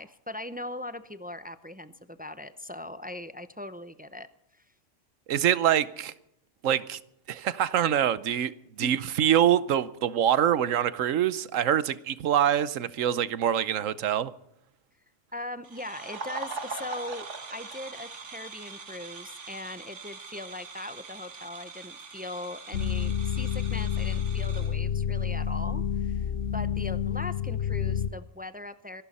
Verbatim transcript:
but I know a lot of people are apprehensive about it, so I, I totally get it. Is it like, like, I don't know, do you, do you feel the, the water when you're on a cruise? I heard it's like equalized and it feels like you're more like in a hotel. Um, yeah, it does. So I did a Caribbean cruise and it did feel like that with the hotel. I didn't feel any seasickness. I didn't feel the waves really at all. But the Alaskan cruise, the weather up there